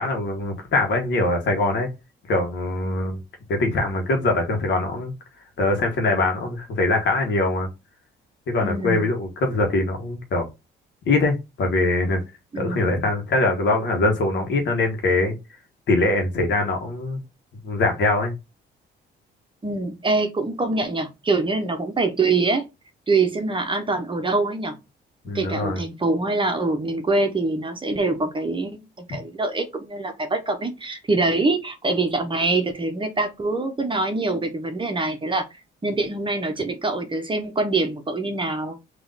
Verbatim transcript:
khá là phức tạp ấy, nhiều ở Sài Gòn ấy, kiểu cái tình trạng mà cướp giật ở trong Sài Gòn nó cũng, tớ xem trên đài báo nó cũng xảy ra khá là nhiều mà. Chứ còn ở quê ví Ừ. dụ cướp giật thì nó cũng kiểu ít đấy, bởi vì tớ không hiểu tại sao, chắc là do là dân số nó ít, nó nên cái tỷ lệ xảy ra nó cũng giảm theo ấy. Ừ. Ê, cũng công nhận nhở, kiểu như là nó cũng phải tùy ấy, tùy xem là an toàn ở đâu ấy nhở, Ừ, kể đúng cả ở rồi. thành phố hay là ở miền quê thì nó sẽ đều có cái cái, cái lợi ích cũng như là cái bất cập ấy. Thì đấy, tại vì dạo này tôi thấy người ta cứ cứ nói nhiều về cái vấn đề này, thế là nhân tiện hôm nay nói chuyện với cậu thì tớ xem quan điểm của cậu như nào.